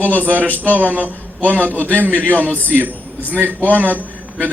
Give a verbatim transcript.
Було заарештовано понад один мільйон осіб, з них понад